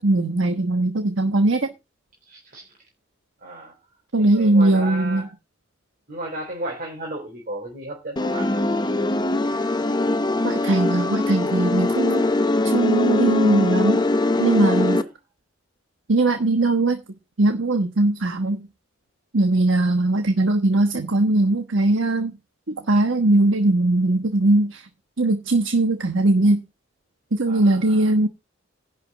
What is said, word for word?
mười ngày thì bọn mình có thể tham quan hết đấy. À, tôi lấy thì nhiều. Ra, ngoài ra cái ngoại thành Hà Nội thì có cái gì hấp dẫn không ạ? Ngoại thành à? Ngoại thành thì mình không chưa đi nhiều lắm. Nhưng mà nếu như bạn đi lâu ấy thì bạn cũng có thể tham khảo. Bởi vì là ngoại thành Hà Nội thì nó sẽ có nhiều những cái uh, khá là nhiều địa điểm mình có thể đi du lịch chill chill với cả gia đình nha. Ví dụ như là đi